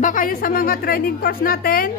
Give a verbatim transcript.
Ba kayo sa mga training course natin?